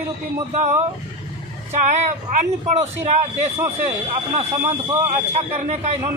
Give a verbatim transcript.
रूपी मुद्दा हो, चाहे अन्य पड़ोसी देशों से अपना संबंध को अच्छा करने का इन्होंने